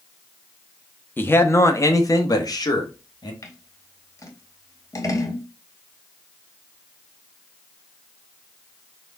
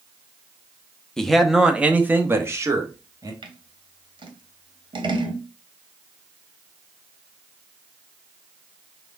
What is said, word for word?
He hadn't on anything but a shirt. And